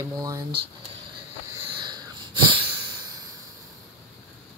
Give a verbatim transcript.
ones.